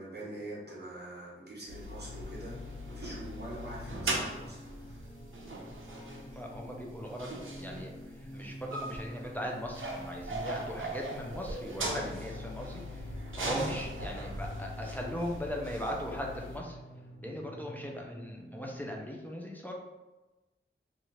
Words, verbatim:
المباني اللي هي بتبقى بتجيب سيرة مصر وكده مفيش ولا واحد فيهم صح مصر. هما بيبقوا الغرض يعني مش برضه مش عايزين يعملوا دعاية لمصر، هم عايزين ياخدوا حاجات من مصر يوروها للناس في مصر. هو مش يعني اسهل لهم بدل ما يبعتوا حد في مصر، لان برضه هو مش هيبقى من ممثل امريكي ونزل يصور.